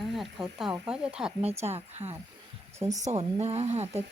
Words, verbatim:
หาดเขาเต่าก็จะถัดมาจากหาดสนสนนะคะหาดตะ